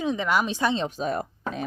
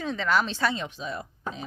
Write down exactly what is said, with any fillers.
근데 아무 이상이 없어요. 네.